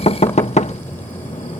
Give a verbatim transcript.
(no speech)